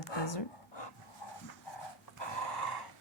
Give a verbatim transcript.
des œufs.